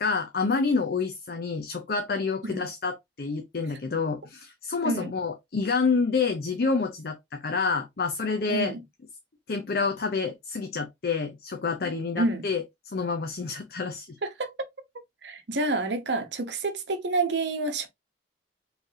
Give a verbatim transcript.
があまりの美味しさに食あたりを下したって言ってんだけど、そもそも胃がんで持病持ちだったから、まあそれで天ぷらを食べ過ぎちゃって食あたりになって、うん、そのまま死んじゃったらしい。じゃああれか、直接的な原因は